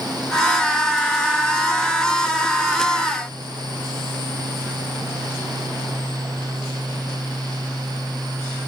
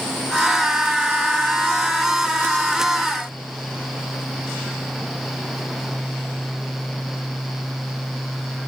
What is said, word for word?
(no speech)